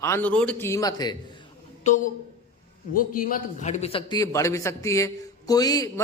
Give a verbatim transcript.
On road कीमत है, तो वो कीमत घट भी सकती है, बढ़ भी सकती है। कोई